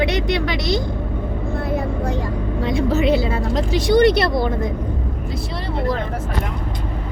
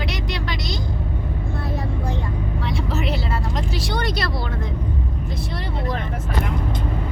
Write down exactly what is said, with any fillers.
എവിടെ എത്തിയപ്പടി? മലമ്പുഴ. മലമ്പുഴയല്ലടാ, നമ്മൾ തൃശ്ശൂരിക്കാ പോണത്. തൃശ്ശൂര് പോവാണ്.